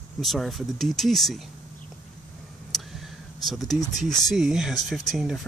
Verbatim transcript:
I'm sorry, for the D T C. So the D T C has fifteen different